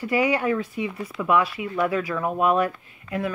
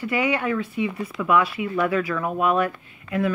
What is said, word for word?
Today I received this Babashi leather journal wallet in the